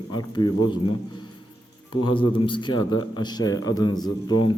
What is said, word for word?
Akbüyü bozumu. Bu hazırladığımız kağıda aşağıya adınızı, doğum